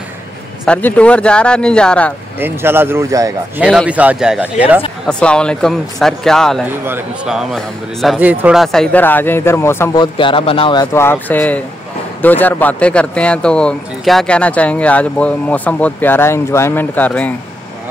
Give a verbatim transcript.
Sir जी tour जा रहा नहीं जा रहा? इंशाल्लाह जरूर जाएगा, शेरा भी साथ जाएगा। शेरा अस्सलाम वालेकुम सर, क्या हाल है? वालेकुम सलाम, अल्हम्दुलिल्लाह। सर जी थोड़ा सा इधर आ जाए, इधर मौसम बहुत प्यारा बना हुआ है तो आपसे दो चार बातें करते हैं। तो क्या कहना चाहेंगे? आज मौसम बहुत प्यारा है, एंजॉयमेंट कर रहे हैं।